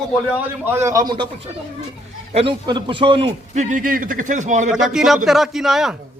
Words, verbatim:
ਬੋਲਿਆ ਆ ਮੁੰਡਾ ਪੁੱਛੋ ਇਹਨੂੰ ਇਹਨੂੰ ਪੁੱਛੋ ਇਹਨੂੰ ਕੀ ਕੀ ਕਿੱਥੇ ਕਿੱਥੇ ਸਮਾਨ ਵੇਚਿਆ। ਕੀ ਨਾਮ ਤੇਰਾ, ਕੀ ਨਾਂ ਆ?